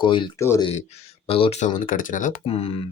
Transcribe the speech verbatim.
கோயில்கிட்ட ஒரு மகோத்சவம் வந்து கிடச்சனால